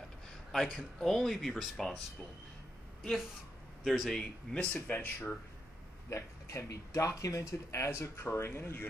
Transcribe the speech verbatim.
I can only be responsible if there's a misadventure that can be documented as occurring in a